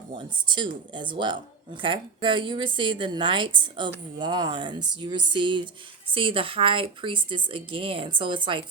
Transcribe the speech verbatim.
ones too as well. Okay, so you receive the Knight of Wands. You receive see the High Priestess again. So it's like